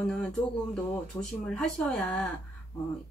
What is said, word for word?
는 조금 더 조심을 하셔야 어,